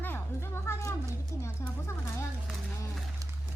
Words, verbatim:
운전을 하려면 느낌이요. 제가 보상을 다 해야 하기 때문에